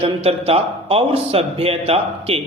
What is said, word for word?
स्वतंत्रता और सभ्यता के